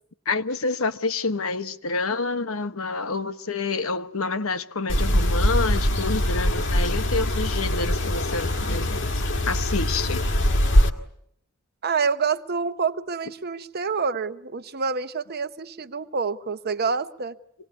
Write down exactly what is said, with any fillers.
Aí você só assiste mais drama, ou você, ou, na verdade, comédia romântica, uns dramas aí, ou tem outros gêneros que você eh, assiste? Ah, eu gosto um pouco também de filme de terror. Ultimamente eu tenho assistido um pouco. Você gosta?